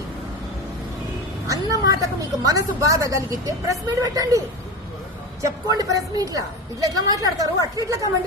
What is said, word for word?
అన్న మాటకు మీకు మనసు బాధ కలిగితే ప్రెస్ మీట్ పెట్టండి, చెప్పుకోండి. ప్రెస్ మీట్ లా ఇట్లా ఎట్లా మాట్లాడతారు, అట్లా ఇట్లా కమెంట్